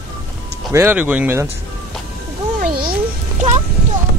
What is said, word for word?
Where are you going, Medans? Going shopping.